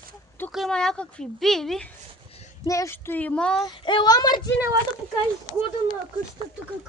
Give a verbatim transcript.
Тук има някакви биби. Нещо има. Ела, Мартина, ела да покажеш входа на къщата.